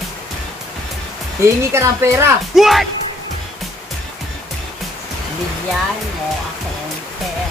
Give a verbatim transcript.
Hingi ka ng pera. What? Bigyan mo ako ng pera.